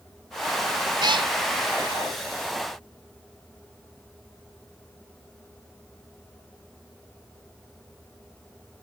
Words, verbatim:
(no speech)